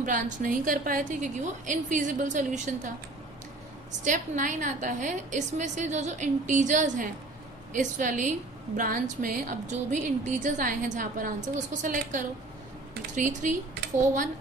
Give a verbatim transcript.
Branch नहीं कर पाए थे क्योंकि वो इनफीजिबल सोल्यूशन था। स्टेप नाइन आता है, इसमें से जो जो इंटीजर्स हैं इस वाली ब्रांच में, अब जो भी इंटीजर्स आए हैं जहाँ पर आंसर, उसको सेलेक्ट करो। Three three four one